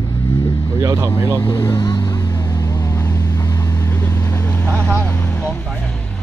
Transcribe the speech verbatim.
佢有頭尾落㗎咯喎。睇下下降底啊！